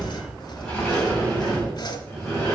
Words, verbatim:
(no speech)